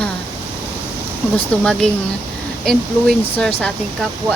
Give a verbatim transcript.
gusto maging influencer sa ating kapwa